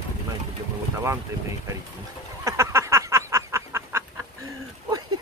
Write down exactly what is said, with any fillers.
Понимаете, где моего таланта и моей харизмы.